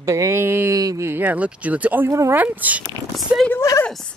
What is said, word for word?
Baby, yeah, look at you. Let's, oh, you want to run? Say less.